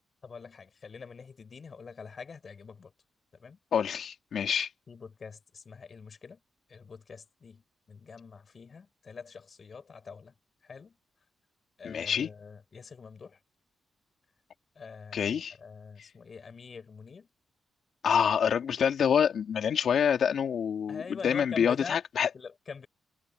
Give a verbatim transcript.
طب اقول لك حاجه، خلينا من ناحيه الديني، هقول لك على حاجه هتعجبك برضه. تمام. قول لي. ماشي. في بودكاست اسمها ايه المشكله. البودكاست دي متجمع فيها ثلاث شخصيات عتاوله. حلو. ماشي. آه ياسر ممدوح. آه اوكي. آه اسمه ايه، امير منير. اه الراجل مش ده اللي هو مليان شويه دقنه ايوه اللي هو ودايما كان بيقعد بيضحك بيضحك بح... كان